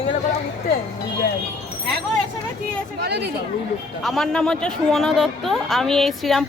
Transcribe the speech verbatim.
আমার নাম হচ্ছে সুমনা দত্ত। আমি এই শ্রীরাম